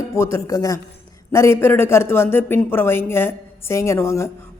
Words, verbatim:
பூத்துருக்குங்க. நிறைய பேரோட கருத்து வந்து பின்புறம் வைங்க செய்யுங்கன்னுவாங்க.